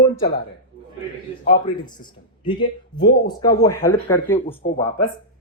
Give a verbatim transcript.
कौन चला रहा है? ऑपरेटिंग सिस्टम, ठीक है। वो उसका वो हेल्प करके उसको वापस